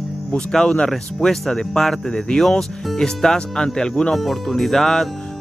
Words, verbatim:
buscado una respuesta de parte de Dios, estás ante alguna oportunidad